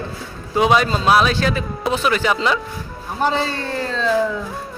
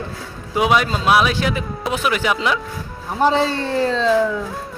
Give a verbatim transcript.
তো ভাই মালয়েশিয়াতে কত বছর হয়েছে আপনার? আমার এই